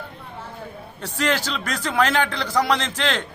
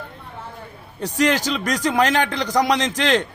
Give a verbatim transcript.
SC ఎస్టీలు BC మైనార్టీలకు సంబంధించి